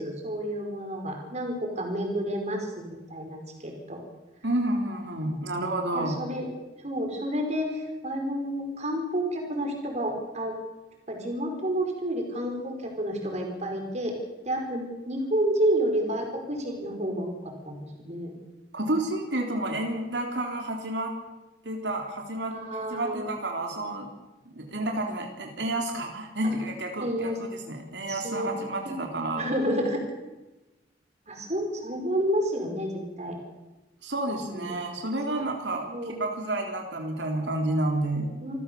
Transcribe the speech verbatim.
そういうものが何個か巡れますみたいなチケット。うん、ふんふんふん、なるほいや、そど。れそう、それで、あの、観光客の人が、あ、ぱ地元の人より観光客の人がいっぱいいて、で、あと日本人より外国人の方が多かったんですね。今年っていうともう円高が始まってた、始ま始まってたああ。から、そう円高じゃない、え円安か。えん逆円安。逆ですね。円安が始まってたから。あ、そうそれもありますよね、絶対。そうですね。それがなんか起爆剤になったみたいな感じなんで。うん。